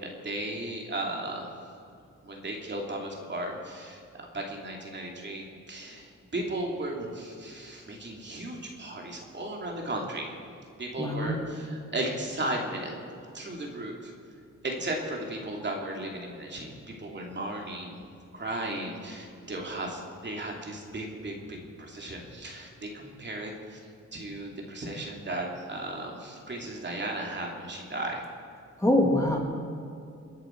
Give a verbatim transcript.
They uh, when they killed Pablo Escobar uh, back in nineteen ninety-three, people were making huge parties all around the country. People were Wow. excitement through the roof, except for the people that were living in Medellin. People were mourning, crying. There has they had this big, big, big procession. They compare it to the procession that uh, Princess Diana had when she died. Oh, wow.